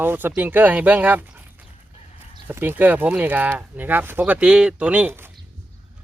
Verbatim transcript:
เอาสปริงเกอร์ให้เบิ้งครับสปริงเกอร์ผมนี่กะนี่ครับปกติตัวนี้